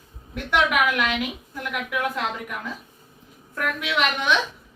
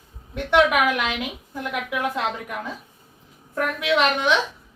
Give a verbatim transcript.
വിത്തൗട്ടാണ് lining, നല്ല കട്ടിയുള്ള fabric ആണ്. ഫ്രണ്ട് വ്യൂ വരുന്നത്